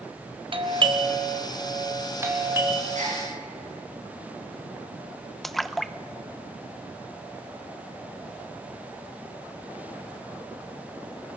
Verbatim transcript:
(no speech)